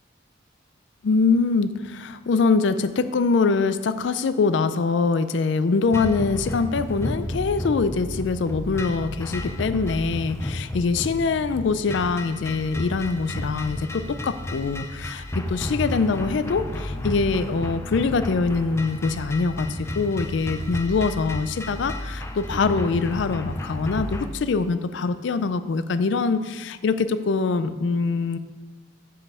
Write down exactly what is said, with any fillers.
음. 우선 이제 재택근무를 시작하시고 나서 이제 운동하는 시간 빼고는 계속 이제 집에서 머물러 계시기 때문에 이게 쉬는 곳이랑 이제 일하는 곳이랑 이제 또 똑같고, 이게 또 쉬게 된다고 해도 이게 어 분리가 되어 있는 곳이 아니어 가지고 이게 그냥 누워서 쉬다가 또 바로 일을 하러 가거나 또 호출이 오면 또 바로 뛰어나가고, 약간 이런 이렇게 쪼끔 음